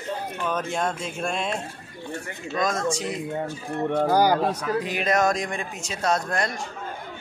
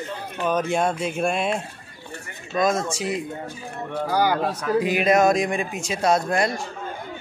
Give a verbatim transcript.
और यहाँ देख रहे हैं बहुत अच्छी भीड़ है। और ये मेरे पीछे ताजमहल